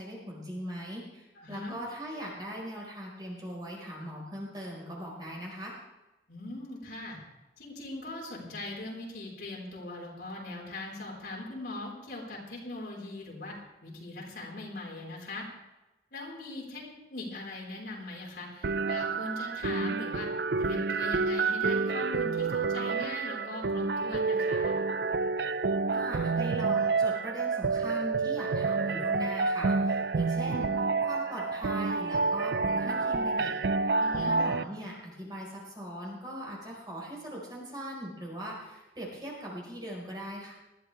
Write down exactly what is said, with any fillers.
ได้ผลจริงไหมแล้วก็ถ้าอยากได้แนวทางเตรียมตัวไว้ถามหมอเพิ่มเติมก็บอกได้นะคะอืมค่ะจริงๆก็สนใจเรื่องวิธีเตรียมตัวแล้วก็แนวทางสอบถามคุณหมอเกี่ยวกับเทคโนโลยีหรือว่าวิธีรักษาใหม่ๆนะคะแล้วมีเทคนิคอะไรแนะนำไหมอะคะว่าควรจะถามหรือว่าเตรียมตัวยังไงให้ได้ข้อมูลที่เข้าใจง่ายแล้วก็ครบถ้วนนะคะให้ลองจดประเด็นสำคัญที่อยากถามไว้ล่วงหน้าค่ะอย่างเช่นความปลอดภัยแล้วก็ผลข้างเคียงในเด็กถ้าหมอเนี่ยอธิบายซับซ้อนก็อาจจะขอให้สรุปสั้นๆหรือว่าเปรียบเทียบกับวิธีเดิมก็ได้ค่ะ